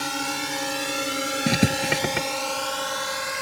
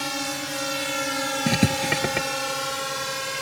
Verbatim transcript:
(no speech)